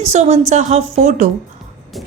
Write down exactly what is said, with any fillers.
सोमनचा हा फोटो